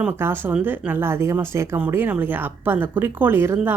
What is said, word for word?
நம்ம காசை வந்து நல்லா அதிகமாக சேர்க்க முடியும். நம்மளுக்கு அப்போ அந்த குறிக்கோள் இருந்தால்